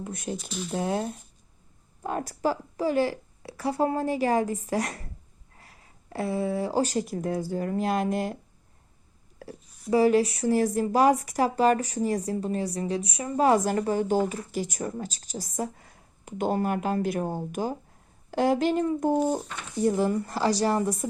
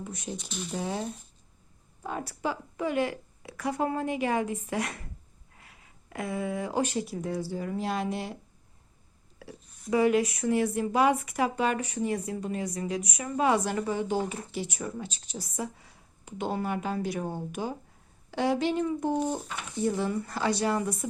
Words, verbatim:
Bu şekilde. Artık bak böyle kafama ne geldiyse e, o şekilde yazıyorum. Yani böyle şunu yazayım. Bazı kitaplarda şunu yazayım, bunu yazayım diye düşünüyorum. Bazılarını böyle doldurup geçiyorum açıkçası. Bu da onlardan biri oldu. E, benim bu yılın ajandası